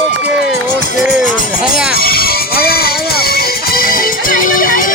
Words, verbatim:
Oke, oke. Hanya, hanya, hanya.